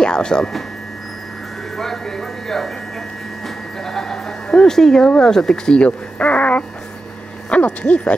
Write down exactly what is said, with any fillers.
out of something. Oh, seagull, that was a big seagull. I'm not safe.